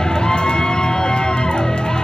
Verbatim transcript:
(no speech)